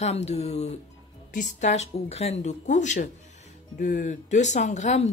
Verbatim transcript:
grammes de pistache ou graines de courge, de deux cents grammes